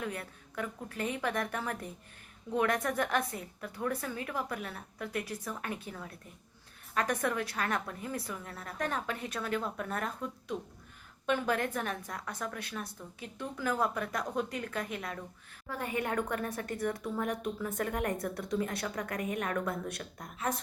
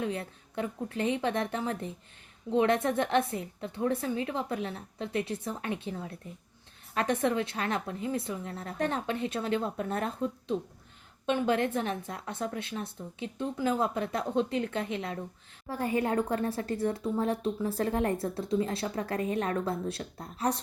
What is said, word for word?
घालूयात, कारण कुठल्याही पदार्थामध्ये गोडाचा जर असेल तर थोडंसं मीठ वापरलं ना तर त्याची चव आणखीन वाढते. आता सर्व छान आपण हे मिसळून घेणार आहोत. तर आपण ह्याच्यामध्ये वापरणार आहोत तूप. पण बरेच जणांचा असा प्रश्न असतो की तूप न वापरता होतील का हे लाडू. बघा, हे लाडू करण्यासाठी जर तुम्हाला तूप नसेल घालायचं तर तुम्ही अशा प्रकारे हे लाडू बांधू शकता. हा